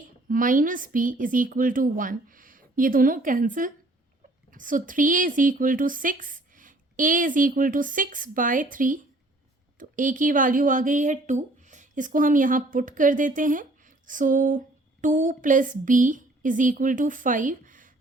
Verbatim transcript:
minus B is equal to one, ये दोनों cancel, so three A is equal to six, A is equal to six by three, तो ए की value आ गई है to, इसको हम यहाँ पुट कर देते हैं, सो two plus B is equal to five,